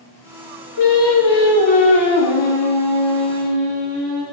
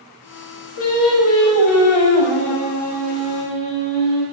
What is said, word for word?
(no speech)